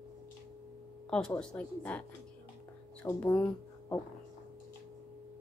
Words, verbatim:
Also, it's like that. So boom. Oh.